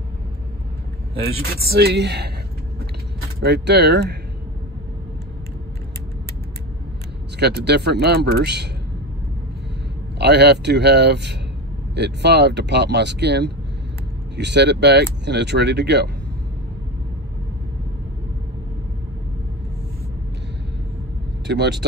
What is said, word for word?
As you can see right there, it's got the different numbers. I have to have it five to pop my skin. You set it back and it's ready to go. Too much time.